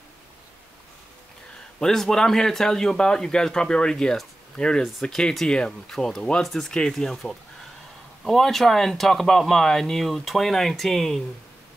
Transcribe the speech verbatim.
But this is what I'm here to tell you about. You guys probably already guessed. Here it is. It's the K T M folder. What's this K T M folder? I want to try and talk about my new twenty nineteen